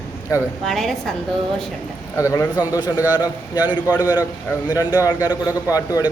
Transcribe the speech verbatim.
അതെ, വളരെ സന്തോഷമുണ്ട്. അതെ, വളരെ സന്തോഷമുണ്ട്. കാരണം ഞാൻ ഒരുപാട് പേരെ ഒന്ന് രണ്ട് ആൾക്കാരെ കൂടെ ഒക്കെ പാട്ട് പാടി